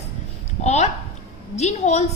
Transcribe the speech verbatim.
और जिन होल्स